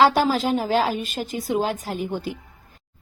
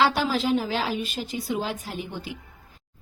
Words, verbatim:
आता माझ्या नव्या आयुष्याची सुरुवात झाली होती.